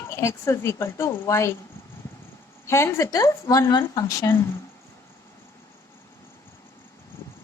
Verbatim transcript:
x is equal to y. Hence it is one one function.